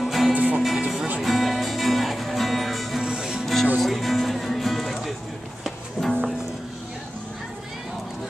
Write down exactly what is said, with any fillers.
Show us.